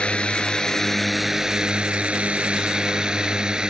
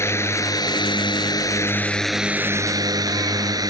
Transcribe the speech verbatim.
(no speech)